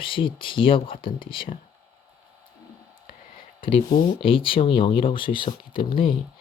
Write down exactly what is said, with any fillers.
없이 D하고 같다는 뜻이야. 그리고 H형이 영이라고 써 있었기 때문에